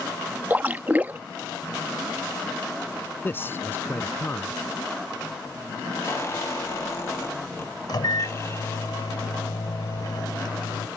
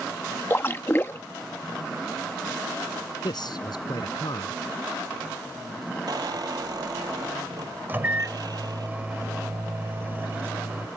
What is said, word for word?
This was quite a car.